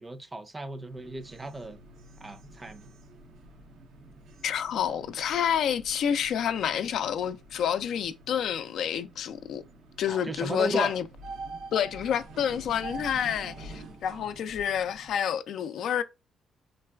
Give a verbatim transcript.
比如炒菜或者说一些其他的啊菜吗？炒菜其实还蛮少的，我主要就是以炖为主，就啊，是比如就什么都做。说像你，对，比如说炖酸菜，然后就是还有卤味儿